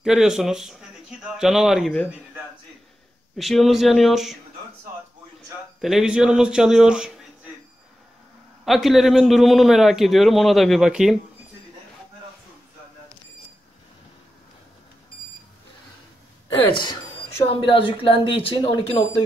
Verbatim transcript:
Görüyorsunuz. Canavar gibi. Işığımız yanıyor. Televizyonumuz çalıyor. Akülerimin durumunu merak ediyorum. Ona da bir bakayım. Evet. Şu an biraz yüklendiği için on iki nokta